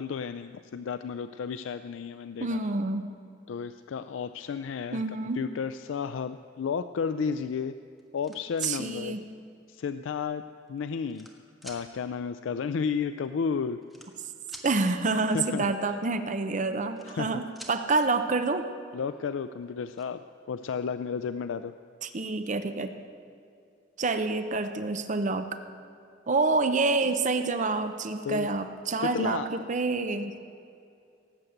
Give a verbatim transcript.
तो है नहीं, सिद्धार्थ मल्होत्रा भी शायद नहीं है, मैंने देखा। हम्म तो इसका ऑप्शन है हम्म कंप्यूटर साहब, लॉक कर दीजिए ऑप्शन छी नंबर। सिद्धार्थ नहीं, आ, क्या नाम है उसका, रणवीर कपूर। सिद्धार्थ आपने हटा ही दिया था। हाँ, पक्का लॉक कर दो। लॉक करो कंप्यूटर साहब, और चार लाख मेरा जेब में डालो। ठीक है ठीक है, चलिए करती हूँ इसको लॉक। ओ ये सही जवाब, जीत तो गए आप चार कितना लाख रुपए।